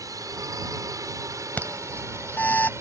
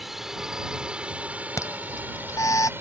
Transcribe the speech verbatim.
(no speech)